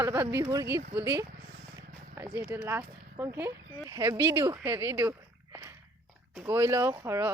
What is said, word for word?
অলপ বিহুৰ গীত বুলি আৰু যেহেতু লাষ্ট পংখে হেভি দুখ হেভি দুখ গৈ লওঁ ঘৰত